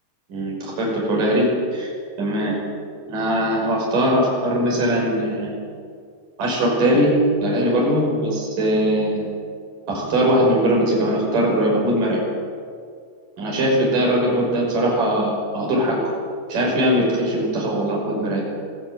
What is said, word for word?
مم، تختار تاكلها. تمام. آه هختار اختار مثلا آه، اشرف داري على الاهلي برضو، بس آه، هختار واحد من بيراميدز كمان، هختار محمود مرعي. انا شايف ده الراجل ده بصراحه مهدور حقه. مش عارف ليه ما بيتخش المنتخب والله محمود مرعي ده.